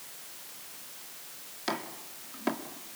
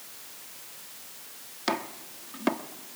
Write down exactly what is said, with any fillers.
(no speech)